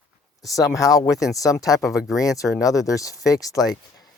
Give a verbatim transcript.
somehow within some type of agreement or another, there's fixed like